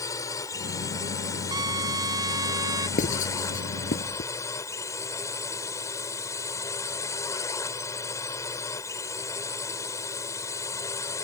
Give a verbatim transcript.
(no speech)